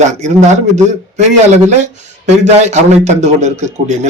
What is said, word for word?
தான். இருந்தாலும் இது பெரிய அளவில் பெரிதாய் அருளை தந்து கொண்டு இருக்கக்கூடிய